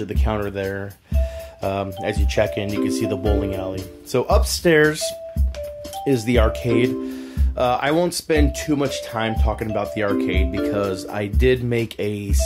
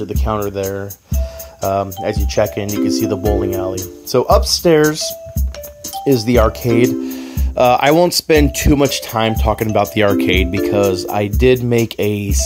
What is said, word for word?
the counter there. Um, as you check in, you can see the bowling alley. So upstairs is the arcade. Uh, I won't spend too much time talking about the arcade because I did make a